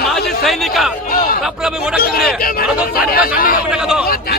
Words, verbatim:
ಮಾಜಿ ಸೈನಿಕ ಡಾಕ್ಟರ್ ಅಭಯ್ ಓಡಾಕ್ತಿದ್ರೆ ಅದು ಸಂತೋಷ